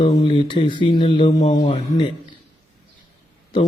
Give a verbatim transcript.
Only takes in the low more knit.